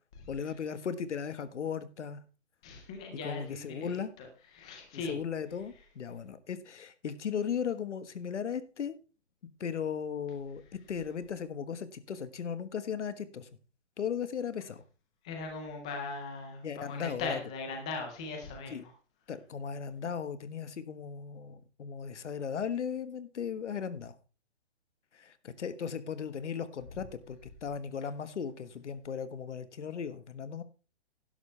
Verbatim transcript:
O le va a pegar fuerte y te la deja corta. Y Ya, como que sí, se sí, he burla. visto. Y se Sí, burla de todo. Ya, bueno. Es, el Chino Río era como similar a este, pero este de repente hace como cosas chistosas. El chino nunca hacía nada chistoso. Todo lo que hacía era pesado. era como para Y pa agrandado, era molestar, de agrandado, sí, eso mismo. sí, ta- como agrandado, tenía así como, como desagradablemente agrandado. ¿Cachai? Entonces ponte tú tenías los contrastes, porque estaba Nicolás Mazú, que en su tiempo era como con el Chino Río, Fernando.